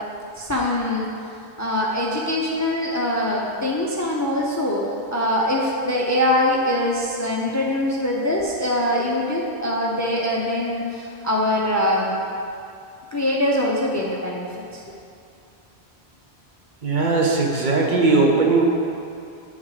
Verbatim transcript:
some uh, educational uh, things, and also uh, if the A I is introduced with this uh, YouTube, uh, they uh, then our uh, creators also get the benefits. Yes, exactly. Opening